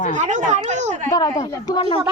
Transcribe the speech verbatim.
তোমার